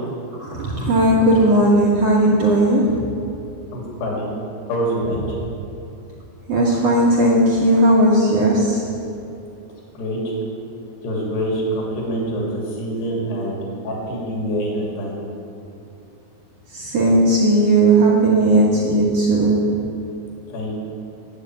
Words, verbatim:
Hi, good morning. How you doing? I'm fine. How was your week? Yes, fine, thank you. How was yours? It's great. It was great. Compliment of the season and Happy New Year in advance. Same to you. Happy New Year to you too. Thank